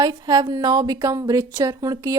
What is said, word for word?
wife have now become ਰਿਚਰ, ਹੁਣ ਕੀ